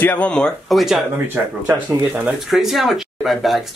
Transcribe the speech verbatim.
Do you have one more? Oh wait, Josh, let me check real quick. Josh, can you get down there? It's crazy how much my bag's